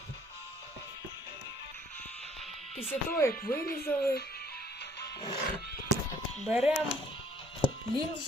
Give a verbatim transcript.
Після того, як вирізали, беремо лінзу.